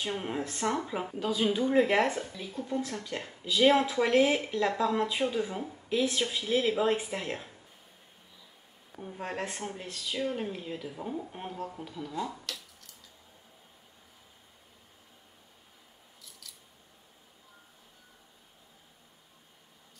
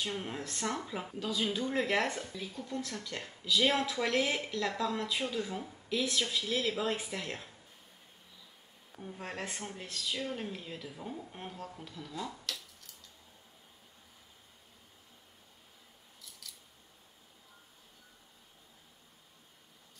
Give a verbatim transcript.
simple dans une double gaze, les coupons de Saint-Pierre. J'ai entoilé la parmenture devant et surfilé les bords extérieurs. On va l'assembler sur le milieu devant, endroit contre endroit.